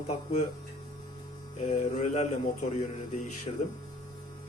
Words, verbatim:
kontaklı e, rölelerle motor yönünü değiştirdim.